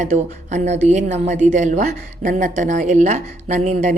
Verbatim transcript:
ಅದು ಅನ್ನೋದು ಏನು ನಮ್ಮದಿದೆ ಅಲ್ವಾ, ನನ್ನತನ ಎಲ್ಲ ನನ್ನಿಂದನೇ